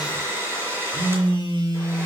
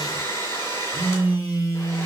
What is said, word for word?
(no speech)